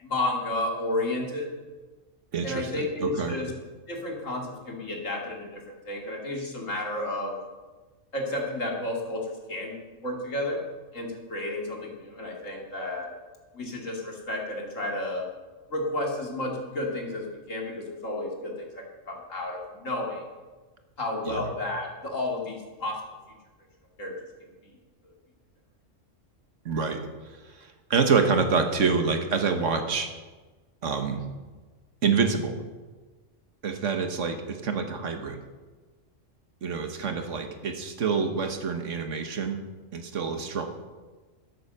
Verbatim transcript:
manga-oriented and I think Interesting, it's okay. just different concepts can be adapted into different things, and I think it's just a matter of accepting that both cultures can work together into creating something new, and I think that we should just respect it and try to request as much good things as we can because there's always good things that can come out of knowing how Yeah. well that the all of these possible future fictional characters can be for the future Right. And that's what I kinda thought too, like, as I watch, um, Invincible, is that it's like it's kinda like a hybrid. You know, it's kind of like it's still Western animation and still a strong